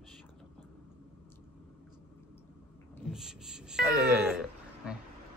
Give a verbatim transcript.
よしよしよし。はいはいはいはい。ね。